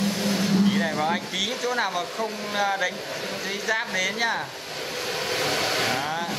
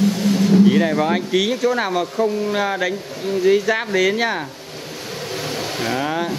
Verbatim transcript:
Tí này vào anh ký những chỗ nào mà không đánh dưới giáp đến nhá. Đó.